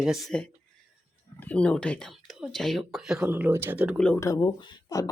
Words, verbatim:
গেছে এমনি উঠাইতাম। তো যাই হোক এখন হলো চাদরগুলো উঠাবো।